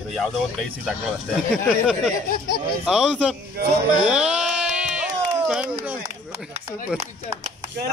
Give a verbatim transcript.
ಯಾವುದೋ ಒಂದು ಕೈ ಸೀಟ್ ಹಾಕೋದು ಅಷ್ಟೇ. ಹೌದು ಸರ್.